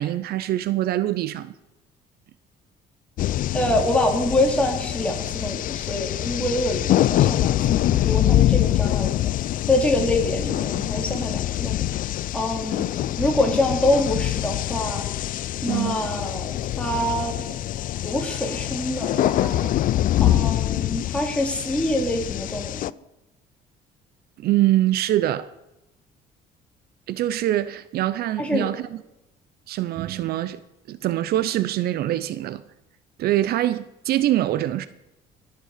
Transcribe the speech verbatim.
因它是生活在陆地上的。呃，我把乌龟算是两栖动物，所以乌龟鳄鱼算两栖动物，如果它是这个章儿里面，在这个类别里面还是算它两栖动物。嗯，如果这样都不是的话，那它有水生的，嗯，它是蜥蜴类型的动物。嗯，是的，就是你要看你要看什么什么怎么说是不是那种类型的了。对，它接近了，我只能说。